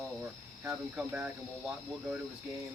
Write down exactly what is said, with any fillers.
or have him come back and we'll we'll go to his game.